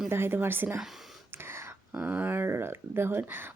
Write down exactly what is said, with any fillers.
দেখাইতে পারছি না। আর দেখুন